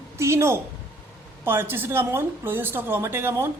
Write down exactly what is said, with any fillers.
तीनों purchasing amount, closing stock, raw material amount